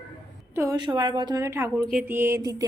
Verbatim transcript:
তো সবার প্রথমে ঠাকুরকে দিয়ে দিতে